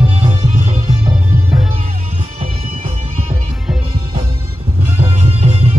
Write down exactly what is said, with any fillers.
(no speech)